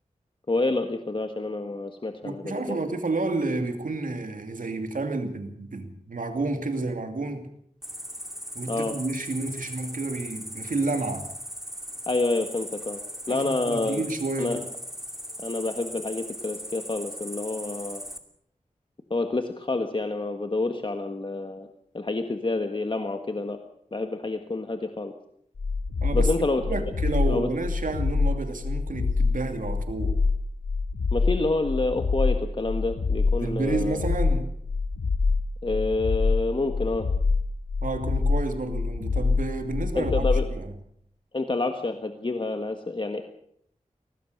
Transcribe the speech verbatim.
هو ايه لطيفة ده؟ عشان انا ما سمعتش عنها مش قبل عارف كده. اللطيفه اللي هو اللي بيكون آه، زي بيتعمل بال- بال- بمعجون كده، زي معجون، ويتاخد اه، وش يمين في شمال كده، بي- بيبقى فيه اللمعه. ايوه ايوه فهمتك. اه لا انا، بيبقى تقيل شويه ده. انا انا بحب الحاجات الكلاسيكية خالص، اللي هو هو كلاسيك خالص يعني. ما بدورش على ال- الحاجات الزيادة دي لمعة وكده، لا بحب الحاجة تكون هادية خالص. اه بس بس انت خد لو بتحب، بالك، لو لو بت... بلاش يعني اللون الابيض، اصل ممكن يتبهدل على طول. ما في اللي هو الاوف وايت والكلام ده بيكون البريز آه، مثلا. آه، ممكن اه. اه يكون كويس برضه اللون ده. طب آه، بالنسبه انت للعفش طب بقى. انت العفشة هتجيبها لأس... يعني